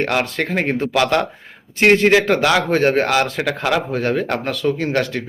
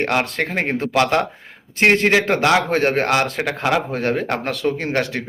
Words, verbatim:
আর সেখানে কিন্তু পাতা চিরে চিরে একটা দাগ হয়ে যাবে আর সেটা খারাপ হয়ে যাবে আপনার শৌখিন গাছটি।